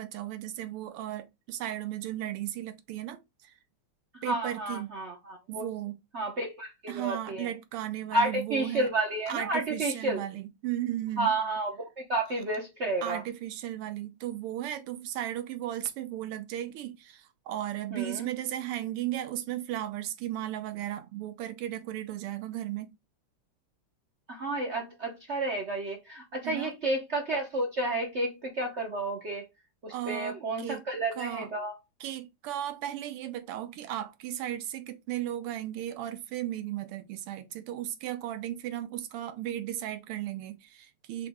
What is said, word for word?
बचा हुआ है, जैसे वो साइडों में जो लड़ी सी लगती है ना, हाँ पेपर की, हाँ हाँ हाँ वो, वो हाँ पेपर की जो हाँ, होती है, लटकाने वाली वो है। आर्टिफिशियल वाली है ना, आर्टिफिशियल आर्टिफिशियल। वाली, हम्म हम्म हाँ हम्म। हाँ वो भी काफी बेस्ट रहेगा। आर्टिफिशियल वाली तो वो है, तो साइडों की वॉल्स पे वो लग जाएगी। और बीच हम्म। में जैसे हैंगिंग है, उसमें फ्लावर्स की माला वगैरह वो करके डेकोरेट हो जाएगा घर में। हाँ ये अच- अच्छा रहेगा ये। अच्छा है ना। ये केक का क्या सोचा है, केक पे क्या करवाओगे, उस पे कौन सा केक कलर का रहेगा? केक का पहले ये बताओ कि आपकी साइड से कितने लोग आएंगे, और फिर मेरी मदर की साइड से, तो उसके अकॉर्डिंग फिर हम उसका वेट डिसाइड कर लेंगे कि